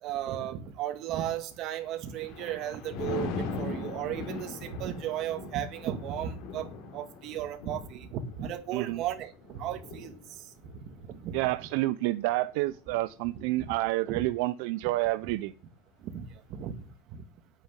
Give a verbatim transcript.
uh, or the last time a stranger held the door open for you, or even the simple joy of having a warm cup of tea or a coffee on a cold Mhm. morning, how it feels. Yeah, absolutely. That is uh, something I really want to enjoy every day. Yeah.